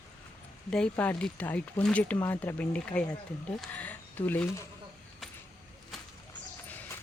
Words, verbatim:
ದೈ ಪಾರ್ದಿತ್ತ ಇಟ್ಟು ಒಂಜೆಟ್ಟು ಮಾತ್ರ ಬೆಂಡೆಕಾಯಿ ಆತುಂಡು ತೂಲೆ